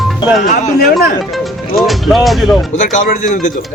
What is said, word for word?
आप भी ले ना लो जी लो उधर कावड़ दे दो